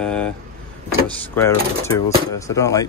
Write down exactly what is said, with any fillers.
uh, got a square up of tools first. I don't like